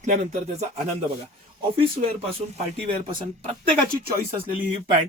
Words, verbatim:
त्यानंतर त्याचा आनंद बघा. ऑफिस वेअर पासून पार्टी वेअर पासून प्रत्येकाची चॉईस असलेली ही पॅन्ट